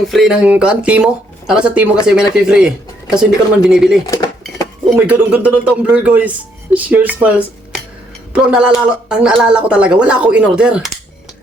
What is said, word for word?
Free ng kan, Timo. Tara sa Timo kasi may nag-free eh. Kaso hindi ko naman binibili. Oh my god, ang ganda ng tumbler guys. Cheers pals. Pero ang naalala, ang naalala ko talaga, wala akong in-order.